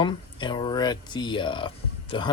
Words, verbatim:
And we're at the uh, the